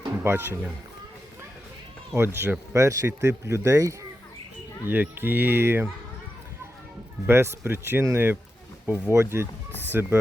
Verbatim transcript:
бачення. Отже, перший тип людей, які без причини поводять себе